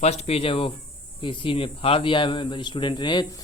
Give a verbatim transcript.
first page है वो किसी ने फाड़ दिया है स्टूडेंट ने,